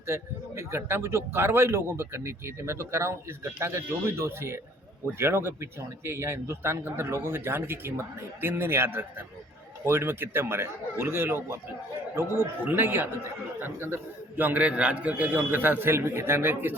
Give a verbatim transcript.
इस घटना में जो कार्रवाई लोगों पे करनी चाहिए थी, मैं तो कह रहा हूँ इस घटना के जो भी दोषी है वो जेलों के पीछे होने चाहिए। यहाँ हिंदुस्तान के अंदर लोगों की जान की कीमत नहीं, तीन दिन याद रखते हैं लोग। कोविड में कितने मरे भूल गए लोग, वापस लोगों को भूलने की आदत है हिंदुस्तान के अंदर। जो अंग्रेज राज करके जो उनके साथ सेल्फी खिंचाने